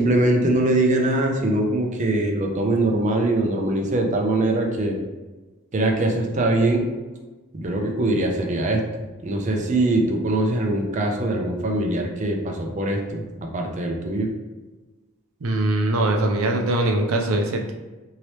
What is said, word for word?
simplemente no le diga nada, sino como que lo tome normal y lo normalice de tal manera que crea que eso está bien. Yo lo que acudiría sería esto. No sé si tú conoces algún caso de algún familiar que pasó por esto, aparte del tuyo. Mm, no, de familiar no tengo ningún caso de ese